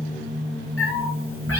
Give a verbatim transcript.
(no speech)